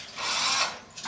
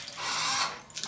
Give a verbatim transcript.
(no speech)